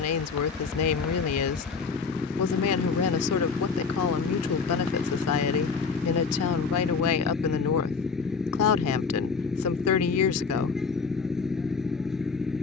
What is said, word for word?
Ainsworth, his name really is, was a man who ran a sort of what they call a mutual benefit society in a town right away up in the north, Cloudhampton, some thirty years ago.